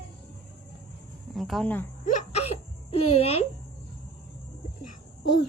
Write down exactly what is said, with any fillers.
Ikaw na. Yan.